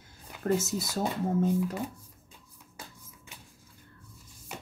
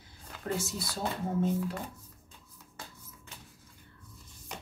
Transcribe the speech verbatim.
preciso momento.